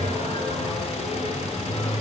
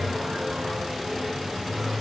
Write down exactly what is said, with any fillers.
(no speech)